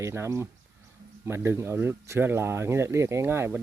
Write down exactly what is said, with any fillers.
น้ำมาดึงเอาเชื้อราเรียกง่ายๆว่า